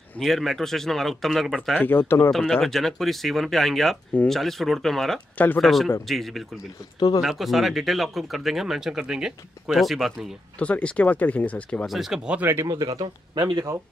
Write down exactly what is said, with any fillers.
Near metro station हमारा उत्तम नगर पड़ता है। उत्तम नगर जनकपुरी सेवन पे आएंगे आप, चालीस फुट रोड पे हमारा चालीस फुट रोड पे। जी जी बिल्कुल बिल्कुल। तो, तो मैं आपको सारा डिटेल आपको कर देंगे, मेंशन कर देंगे, कोई तो, ऐसी बात नहीं है। तो सर इसके बाद क्या दिखेंगे सर? इसके बाद सर इसका बहुत वैरायटी में दिखाता हूँ। मैम ये दिखाओ।